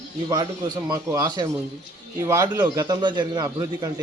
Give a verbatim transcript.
ఈ వార్డు కోసం మాకు ఆశయం ఉంది. ఈ వార్డులో గతంలో జరిగిన అభివృద్ధి కంటే